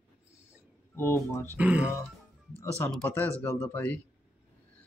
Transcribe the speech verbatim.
ओ माशाअल्लाह, सानू पता है इस गल दा भाई।